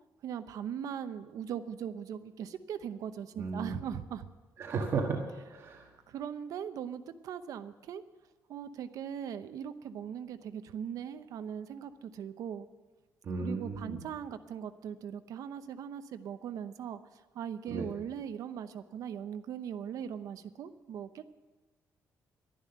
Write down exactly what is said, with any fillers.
그냥 반만 우적 우적 우적 이렇게 씹게 된 거죠, 진짜. 음. 그런데 너무 뜻하지 않게 어, 되게 이렇게 먹는 게 되게 좋네 라는 생각도 들고, 그리고 음. 반찬 같은 것들도 이렇게 하나씩 하나씩 먹으면서 아 이게 네. 원래 이런 맛이었구나, 연근이 원래 이런 맛이고 뭐 깨,